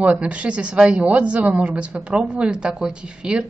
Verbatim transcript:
Вот, напишите свои отзывы, может быть, вы пробовали такой кефир.